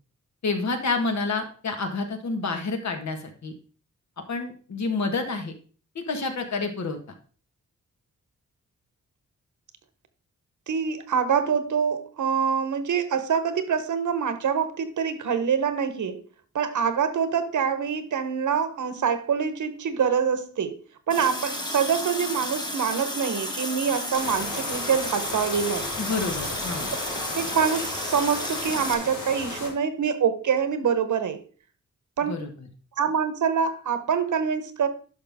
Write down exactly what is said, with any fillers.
तेव्हा त्या मनाला त्या आघातातून बाहेर काढण्यासाठी आपण जी मदत आहे, ती कशाप्रकारे पुरवता? ती आघात होतो अ, म्हणजे असा कधी प्रसंग माझ्या बाबतीत तरी घडलेला नाहीये. पण आघात होतात त्यावेळी त्यांना अ, सायकॉलॉजिस्टची गरज असते. पण आपण सहजासहजी माणूस मानत नाहीये, की मी असा मानसिकरित्या ढासळलेला आहे. बरोबर. हां. एक माणूस समजतो, की हां, माझ्यात काही इश्यू नाहीत, मी ओके आहे, मी बरोबर आहे. पण बरोबर. त्या माणसाला आपण कन्विन्स कर